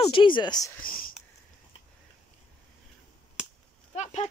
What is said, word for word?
Oh, Jesus. That